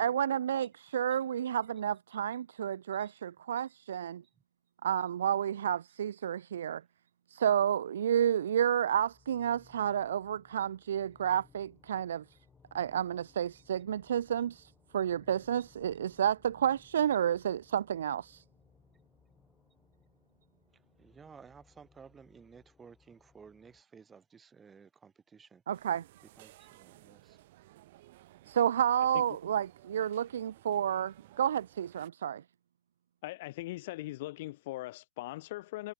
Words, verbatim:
I want to make sure we have enough time to address your question um, while we have Caesar here. So you you're asking us how to overcome geographic kind of, I, I'm going to say stigmatisms for your business. I- Is that the question, or is it something else? Yeah, I have some problem in networking for next phase of this uh, competition Okay. because uh, yes, So I think how, like, you're looking for, go ahead, Caesar, I'm sorry. I, I think he said he's looking for a sponsor for an